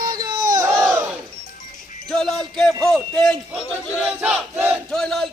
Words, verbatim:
জয়লালকে vote দিন, জয়লাল